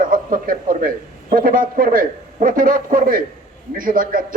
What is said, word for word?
হস্তক্ষেপ করবে, প্রতিবাদ করবে, প্রতিরোধ করবে, নিষেধাজ্ঞা